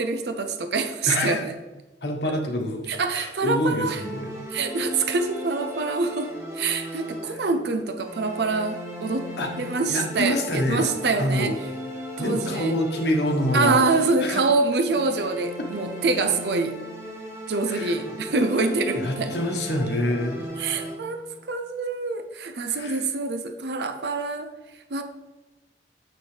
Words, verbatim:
てる人たちとかいましたよね。パラパラとかもあ、パラパラ、懐かしいパラパラを。なんかコナン君とかパラパラ踊ってましたよ。やってましたよね。当時。顔の決め顔の。ああ、そう顔無表情で、もう手がすごい上手に動いてるみたいな。やってましたよね。懐かしい。あ、そうですそうです。パラパラは